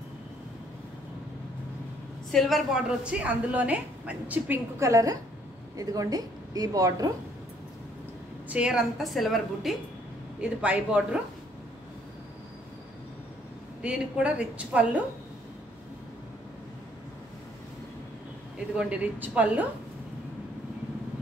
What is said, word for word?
silver border వచ్చి అందులోనే మంచి పింక్ కలర్, ఇదిగోండి ఈ బార్డరు, చీర అంతా సిల్వర్ బుట్టి, ఇది పై బార్డరు, దీనికి కూడా రిచ్ పళ్ళు, ఇదిగోండి రిచ్ పళ్ళు,